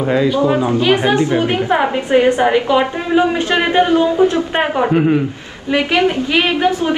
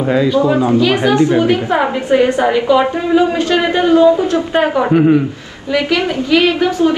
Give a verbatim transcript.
है इसको नाम दूंगा हेल्दी फैब्रिक है। फैब्रिक्स है ये सारे, कॉटन भी लोग मिक्सचर देते हैं, लोगों को चुभता है कॉटन, लेकिन ये एकदम